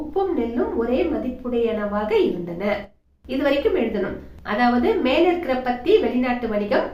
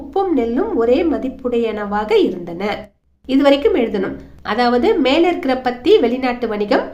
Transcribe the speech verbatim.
உப்பும் நெல்லும் ஒரே மதிப்புடையனவாக இருந்தன. இது வரைக்கும் எழுதணும். அதாவது மேல இருக்கிற பத்தி வெளிநாட்டு வணிகம்,